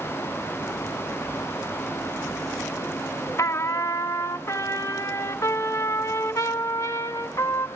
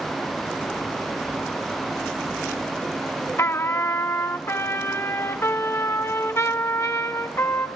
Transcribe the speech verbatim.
(no speech)